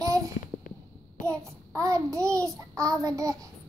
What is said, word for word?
Get, get all these over the